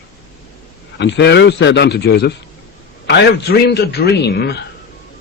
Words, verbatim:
And Pharaoh said unto Joseph, I have dreamed a dream,